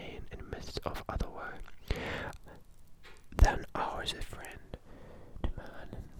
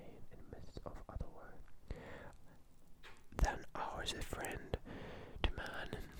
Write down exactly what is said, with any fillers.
pain in the midst of other work. Then ours a friend to man